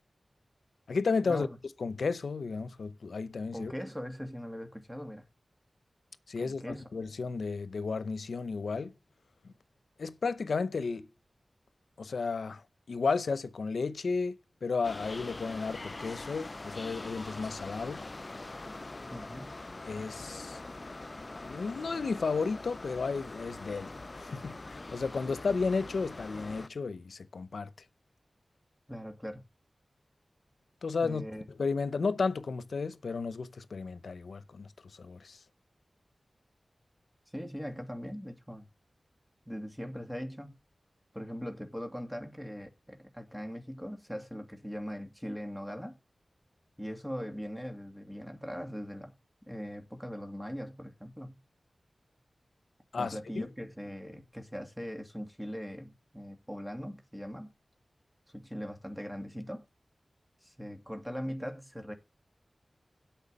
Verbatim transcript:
Aquí también tenemos el No, arroz con queso, digamos, o tú- ahí también con sirve. queso, ese sí no lo había escuchado, mira, Sí, con esa es nuestra queso. versión de, de guarnición igual. Es prácticamente el, o sea, igual se hace con leche, pero a- ahí le ponen harto queso, o sea, obviamente es más salado. Ujú. Es, no es mi favorito, pero hay, es deli. O sea, cuando está bien hecho, está bien hecho y se comparte. Claro, claro. Tú sabes, nos gusta Eh, experimentar, no tanto como ustedes, pero nos gusta experimentar igual con nuestros sabores. sí, sí, acá también, de hecho, desde siempre se ha hecho. Por ejemplo, te puedo contar que eh, acá en México se hace lo que se llama el chile en nogada, y eso eh, viene desde bien atrás, desde la eh, época de los mayas, por ejemplo. El Ah, platillo sí. que se, que se hace es un chile eh, poblano, que se llama, es un chile bastante grandecito. Se corta la mitad, se